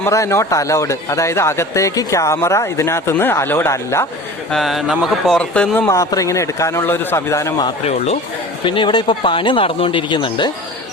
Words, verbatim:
Camera not allowed, അതായത് അകത്തേക്ക് camera ഇതിനകത്തുനിന്ന് അലൗഡ് അല്ല. നമുക്ക് പുറത്തുനിന്ന് മാത്രം ഇങ്ങനെ എടുക്കാനുള്ള ഒരു സംവിധാനം മാത്രമേ ഉള്ളൂ. പിന്നെ ഇവിടെ ഇപ്പോൾ പണി നടന്നുകൊണ്ടിരിക്കുന്നുണ്ട്.